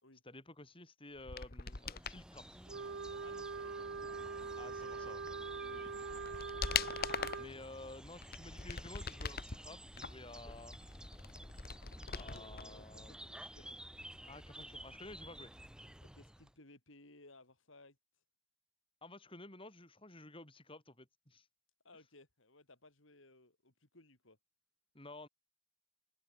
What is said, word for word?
Oui, c'était à l'époque aussi, c'était euh, Filtra. Ah, c'est pour ça. Mais euh, non, tu m'as dit que les démos, je jouais à Filtra, je jouais à... à... Ah, comment tu... Ah, je connais, j'ai pas joué. Des styles P V P, à Warfight. Ah, moi, tu connais, maintenant, je, je crois que j'ai joué à Obsicraft en fait. Ah, ok. Ouais, t'as pas joué euh, au plus connu, quoi. Non.